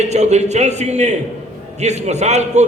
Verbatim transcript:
चौधरी चरण सिंह ने जिस मसाल को